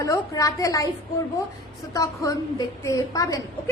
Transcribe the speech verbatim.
লোক রাতে লাইভ করব, সো তখন দেখতে পাবেন। ওকে।